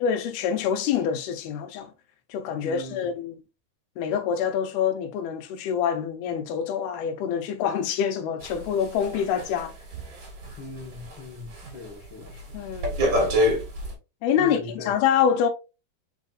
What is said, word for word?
对，是全球性的事情，好像就感觉是嗯每个国家都说你不能出去外面走走啊，也不能去逛街，什么全部都封闭在家。嗯嗯，是的，是的，是的。嗯， Yeah, update. 哎，那你平常嗯在澳洲